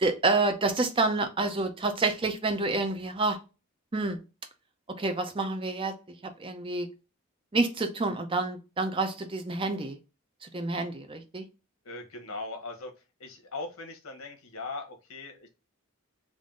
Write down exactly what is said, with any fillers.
D äh, das ist dann also tatsächlich, wenn du irgendwie: „Ha, hm, okay, was machen wir jetzt? Ich habe irgendwie nichts zu tun." Und dann dann greifst du diesen Handy zu dem Handy, richtig? Äh, genau. Also, ich auch wenn ich dann denke: „Ja, okay, ich“